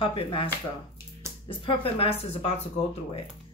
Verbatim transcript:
puppet master. This puppet master is about to go through it.